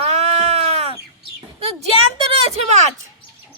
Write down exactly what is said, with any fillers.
তো জ্যান্ত রয়েছে মাছ।